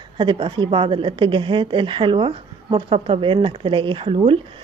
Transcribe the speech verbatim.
هتبقى في بعض الاتجاهات الحلوة مرتبطة بانك تلاقي حلول